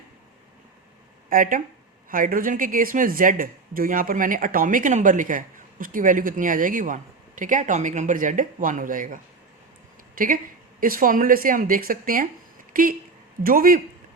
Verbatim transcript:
Atom. Hydrogen के case में Z जो यहाँ पर मैंने एटॉमिक नंबर लिखा है उसकी वैल्यू कितनी आ जाएगी, वन। ठीक है, एटॉमिक नंबर Z वन हो जाएगा। ठीक है, इस फॉर्मूले से हम देख सकते हैं कि जो भी